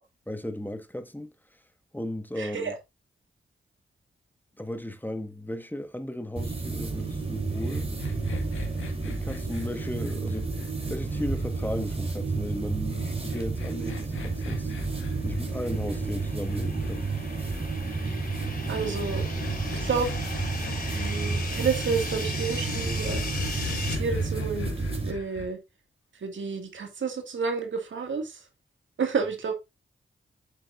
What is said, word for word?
Weiß ja, du magst Katzen. Und ähm, da wollte ich dich fragen, welche anderen Haustiere würdest du wohl mit Katzen, welche, also welche Tiere vertragen sich von Katzen? Weil man sieht ja jetzt an, dass die Katze nicht mit allen Haustieren zusammenleben kann. Also, ich glaube, tendenziell ist, glaube ich, eher schwieriger, Tiere zu holen, äh, für die die Katze sozusagen eine Gefahr ist. Aber ich glaube,